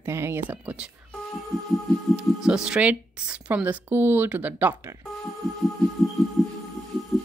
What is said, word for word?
हैं ये सब कुछ. So straight from the school to the doctor.